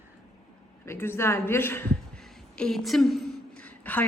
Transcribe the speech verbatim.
ve güzel bir eğitim